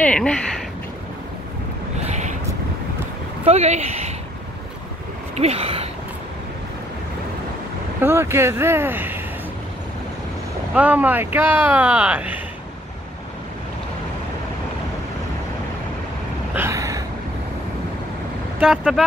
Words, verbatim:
in. Okay. Give me. Look at this. Oh my God. That's the best.